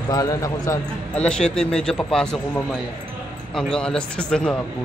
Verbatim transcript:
Bahala na kung saan. alas siyete medya papasok ko mamaya. Hanggang alas tres na nga po.